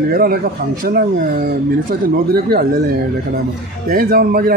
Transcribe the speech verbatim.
वेळार एका फंक्शनाक मिनिस्टराचे नोदरेकूय हाडलेलें हेडे तेंय जावन मागीर